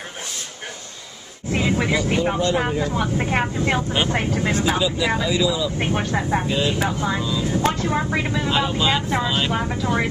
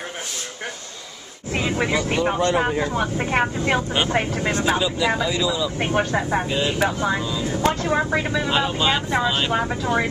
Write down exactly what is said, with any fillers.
Seated with your seatbelt right fastened. Once the captain feels it is safe to move about the cabin, you will distinguish that fasten seatbelt sign. Once you are free to move about the cabin, there are two lavatories.